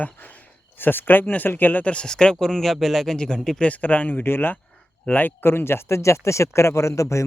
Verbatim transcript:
subscribe नसेल केलं तर सबस्क्राईब करून घ्या, बेल आयकनची घंटी प्रेस करा आणि व्हिडिओला लाईक करून जास्तीत जास्त शेतकऱ्यापर्यंत भय